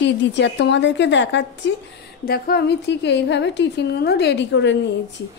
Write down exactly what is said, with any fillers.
দিয়ে দিচ্ছি আর তোমাদেরকে দেখাচ্ছি। দেখো আমি ঠিক এইভাবে টিফিনগুলো রেডি করে নিয়েছি।